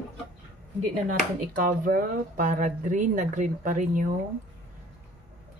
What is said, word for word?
hindi na natin i-cover para green na green pa rin yung